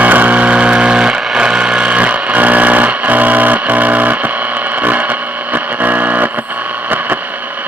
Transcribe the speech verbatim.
(no speech)